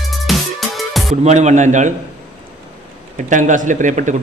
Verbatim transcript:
good morning വണ്ണാൻ്റെ ആൾ എട്ടാം ക്ലാസ്സിലെ പ്രിയപ്പെട്ട